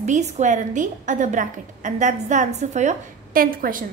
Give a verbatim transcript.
b square in the other bracket. And that's the answer for your tenth question.